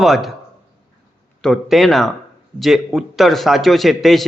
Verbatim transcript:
વધ, તો તેના જે ઉત્તર સાચો છે તે છે